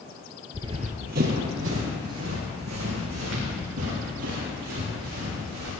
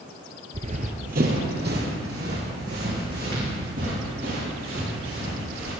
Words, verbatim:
(no speech)